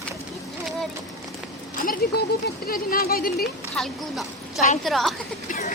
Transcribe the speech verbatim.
ଆମର ବି କୋଉ କୋଉ ଫ୍ୟାକ୍ଟ୍ରି ଅଛି ନା କହିଦେଲି? ଖାଲଗୁନ ଚୈତ୍ର